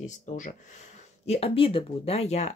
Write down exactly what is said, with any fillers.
здесь тоже. И обида будет, да, я